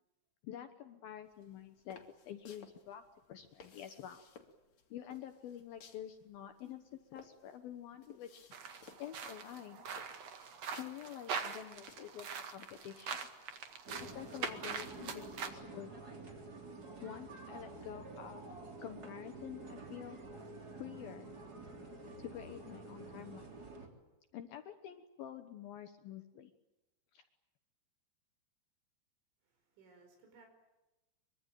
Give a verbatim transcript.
That comparison mindset is a huge block to prosperity as well. You end up feeling like there's not enough success for everyone, which is a lie. I realized abundance isn't a competition. It's a collaboration between us both ways. Once I let go of comparison, I feel freer to create my own timeline. And everything flowed more smoothly. Yes, compare.